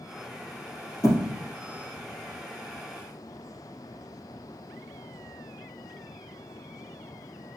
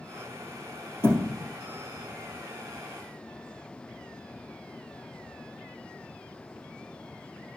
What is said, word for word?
(no speech)